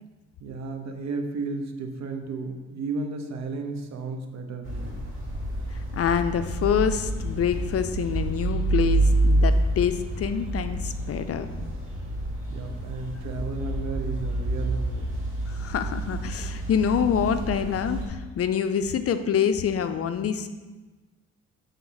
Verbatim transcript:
Yeah, the air feels different too. Even the silence sounds better. And the first breakfast in a new place that tastes ten times better. Yup, and travel hunger is a real hunger. You know what I love? When you visit a place you have only